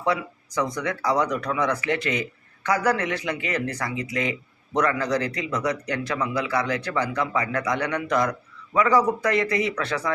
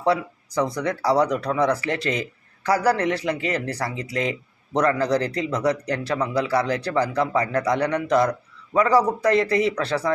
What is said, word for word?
आपण संसदेत आवाज उठवणार असल्याचे खासदार निलेश लंके यांनी सांगितले। बुराणनगर येथील भगत यांच्या मंगल कार्यालयाचे बांधकाम पाडण्यात आल्यानंतर वडगाव गुप्ता येथेही प्रशासनाचे